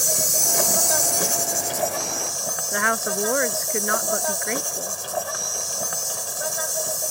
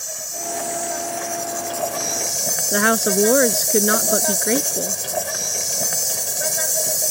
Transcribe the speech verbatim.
The House of Lords could not but be grateful.